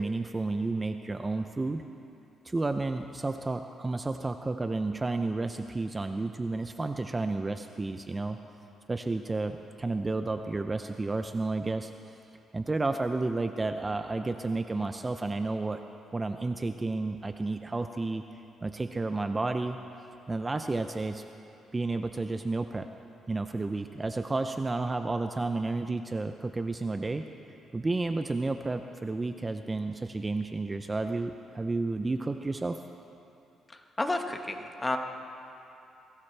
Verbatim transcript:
meaningful when you make your own food. Two, I've been self-taught, I'm a self-taught cook. I've been trying new recipes on YouTube, and it's fun to try new recipes, you know, especially to kind of build up your recipe arsenal, I guess. And third off, I really like that uh, I get to make it myself, and I know what, what I'm intaking. I can eat healthy, you know, take care of my body. And then lastly, I'd say it's being able to just meal prep, you know, for the week. As a college student, I don't have all the time and energy to cook every single day. But being able to meal prep for the week has been such a game changer. So have you, have you, do you cook yourself? I love cooking. Um,